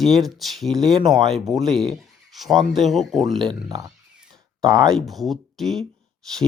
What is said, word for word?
নিজের ছেলে নয় বলে সন্দেহ করলেন না। তাই ভূতটি